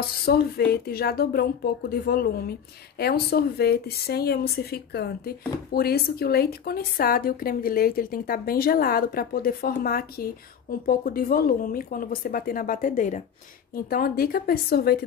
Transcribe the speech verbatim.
Nosso sorvete já dobrou um pouco de volume. É um sorvete sem emulsificante, por isso que o leite condensado e o creme de leite ele tem que estar bem gelado para poder formar aqui um pouco de volume quando você bater na batedeira. Então, a dica para esse sorvete